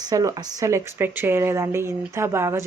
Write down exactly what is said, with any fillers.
అస్సలు అస్సలు ఎక్స్పెక్ట్ చేయలేదండి ఇంత బాగా